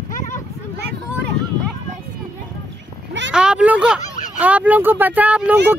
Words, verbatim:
आप लोगों को आप लोगों को पता है आप लोगों को